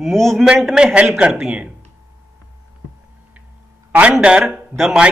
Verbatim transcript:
Movement में help करती हैं। Under the